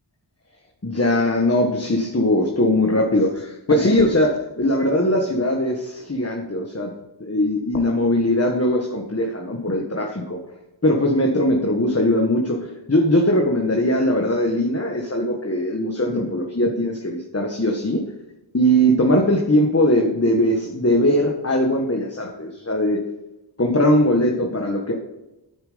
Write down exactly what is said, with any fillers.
Ya, no, pues sí, estuvo, estuvo muy rápido. Pues sí, o sea, la verdad la ciudad es gigante, o sea, y, y la movilidad luego es compleja, ¿no? Por el tráfico. Pero pues metro, metrobús ayudan mucho. Yo, yo te recomendaría, la verdad, el INAH, es algo que el Museo de Antropología tienes que visitar sí o sí, y tomarte el tiempo de, de, ves- de ver algo en Bellas Artes, o sea, de comprar un boleto para lo que